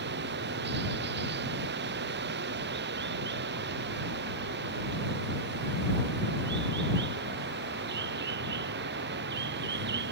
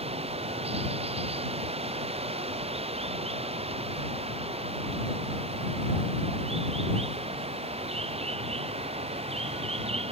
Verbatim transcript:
(no speech)